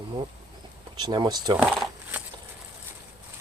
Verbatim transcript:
Тому почнемо з цього.